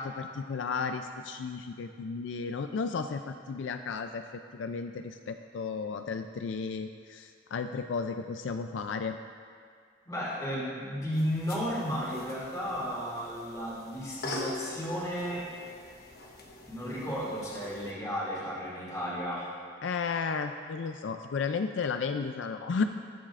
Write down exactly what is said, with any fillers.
particolari, specifiche, quindi no non so se è fattibile a casa effettivamente rispetto ad altri altre cose che possiamo fare. Beh, ehm, di norma in realtà la distillazione non ricordo se è legale farlo in Italia. Eh, non lo so, sicuramente la vendita no.